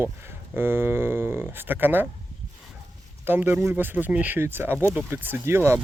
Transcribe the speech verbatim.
е, стакана, там де руль у вас розміщується, або до підсиділа,